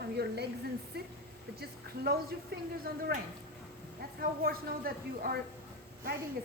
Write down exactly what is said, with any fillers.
on your legs and sit, but just close your fingers on the reins. That's how horse know that you are riding a